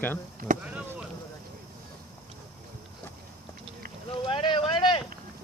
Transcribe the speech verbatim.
כן.